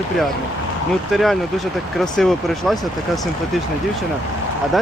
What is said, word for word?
приємно. Ну, ти реально дуже так красиво прийшлася, така симпатична дівчина. А